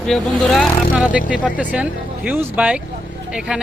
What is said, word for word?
প্রিয় বন্ধুরা, আপনারা দেখতেই পারতেছেন হিউজ বাইক এখানে